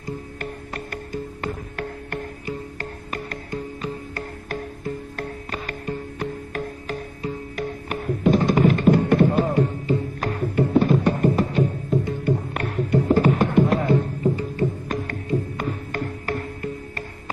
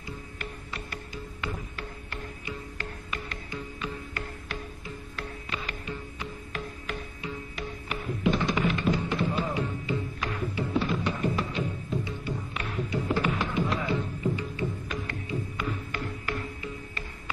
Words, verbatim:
(no speech)